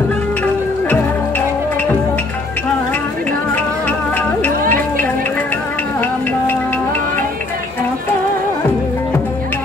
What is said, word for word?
(no speech)